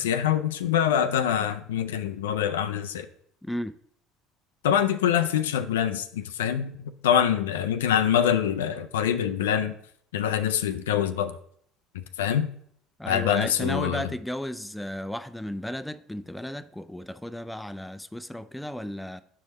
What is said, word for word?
سياحة، وبتشوف بقى بعدها ممكن الوضع يبقى عامل ازاي. امم. طبعا دي كلها فيوتشر بلانز، انت فاهم. طبعا ممكن على المدى القريب البلان ان الواحد نفسه يتجوز برضه، انت فاهم. الواحد ايوه، بقى يعني انت نفسه. ناوي بقى تتجوز آه، واحدة من بلدك، بنت بلدك، و- وتاخدها بقى على سويسرا وكده، ولا